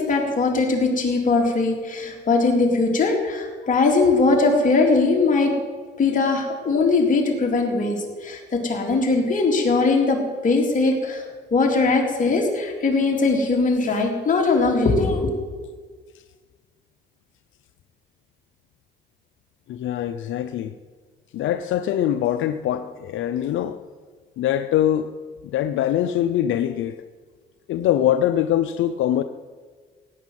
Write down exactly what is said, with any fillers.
that water to be cheap or free, but in the future, pricing water fairly might be the only way to prevent waste. The challenge will be ensuring the basic water access remains a human right, not a luxury. Yeah, exactly. That's such an important point, and you know that uh, that balance will be delicate. If the water becomes too common,